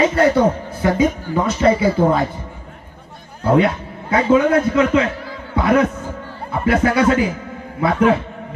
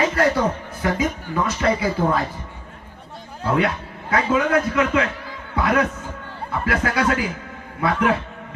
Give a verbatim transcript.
ऐकाय तो संदीप नॉस्ट ऐकाय तो आज पाहूया काय गोलंदाजी करतोय पारस आपल्या संघासाठी. मात्र